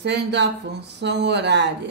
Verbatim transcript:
sendo a função horária